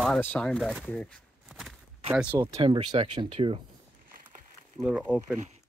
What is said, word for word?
A lot of sign back here. Nice little timber section too. A little open